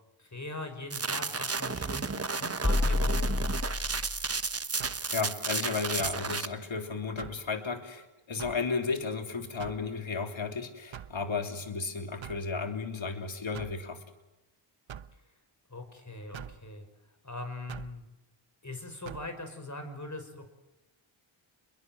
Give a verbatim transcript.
Reha jeden Tag Ja, ehrlicherweise ja. Also, es ist aktuell von Montag bis Freitag. Es ist auch Ende in Sicht, also in fünf Tagen bin ich mit Reha auch fertig. Aber es ist 'n bisschen aktuell sehr ermüdend, sage ich mal. Es zieht auch sehr viel Kraft. Okay, okay. Ähm, ist es so weit, dass du sagen würdest, o